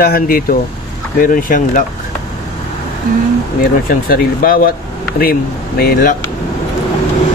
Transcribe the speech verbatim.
Dito, meron siyang lock. Mm. Meron siyang sarili. Bawat rim may lock.